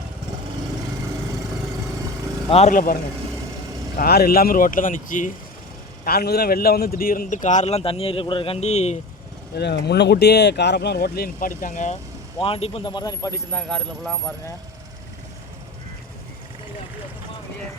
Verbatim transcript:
காரில் பாருங்கள், கார் எல்லாமே ரோட்டில் தான் நிற்கி. நான் பார்த்தீங்கன்னா வெளில வந்து திடீர்னு காரெல்லாம் தண்ணி கூட இருக்காண்டி முன்னக்கூட்டியே காரெல்லாம் ரோட்லேயே நிப்பாட்டிட்டாங்க. வாண்டிப்பும் இந்த மாதிரி தான் நிப்பாட்டி வச்சுருந்தாங்க காரில் ஃபுல்லாக பாருங்கள்.